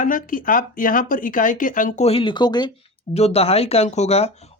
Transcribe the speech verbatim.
माना कि आप यहाँ पर इकाई के अंक को ही लिखोगे, जो दहाई का अंक होगा